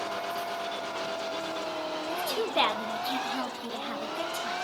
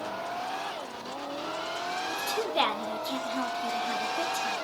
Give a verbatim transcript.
Too bad we can't help you to have a good time.